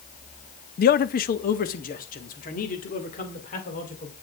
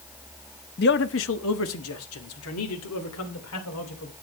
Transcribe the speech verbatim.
The artificial oversuggestions which are needed to overcome the pathological